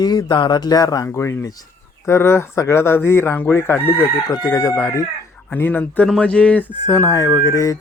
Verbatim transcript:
ही दारातल्या रांगोळीनेच. तर सगळ्यात आधी रांगोळी काढली जाते प्रत्येकाच्या दारी आणि नंतर मग जे सण आहे वगैरे